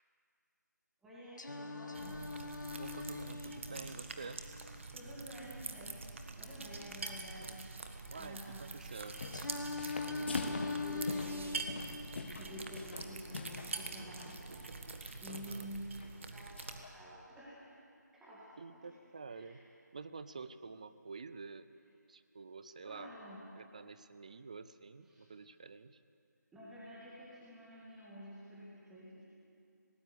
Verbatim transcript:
Vou fazer muito de bem, você? Tudo bem, tudo bem, na verdade. Uai, o que aconteceu? Eita, cara. Mas aconteceu, tipo, alguma coisa? Tipo, sei lá, pra estar nesse nível, assim, uma coisa diferente? Na verdade é que eu tinha uma reunião hoje super importante